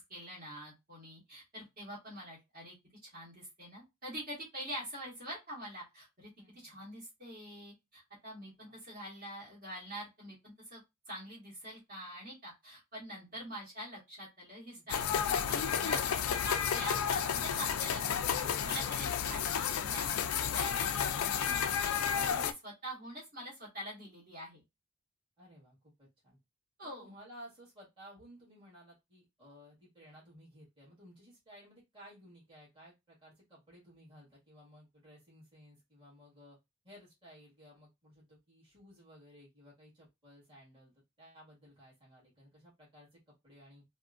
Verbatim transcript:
केलं ना कोणी, तर तेव्हा पण मला वाटतं, "अरे, किती छान दिसते ना." कधी-कधी पहिले असं व्हायचं बरं का मला, "अरे, ती किती छान दिसते. आता मी पण तसं घालला घालणार, तर मी पण तसं चांगली दिसेल का?" नाही का. पण नंतर माझ्या लक्षात आलं, ही स्टाईल आपल्या स्वतःहूनच मला स्वतःला दिलेली आहे. अरे वाह! खूपच छान. मग हो. तुम्हाला असं स्वतःहून तुम्ही म्हणालात, की अ, ती प्रेरणा तुम्ही घेते. मग तुमची स्टाईलमध्ये काय युनिक आहे? काय प्रकारचे कपडे तुम्ही घालता? किंवा मग ड्रेसिंग सेन्स किंवा मग अ, हेअरस्टाईल किंवा मग म्हणू शकतो, की शूज वगैरे किंवा काही चप्पल, सॅडल तर त्याबद्दल काय सांगाल? एकंदरीत कशा प्रकारचे कपडे आणि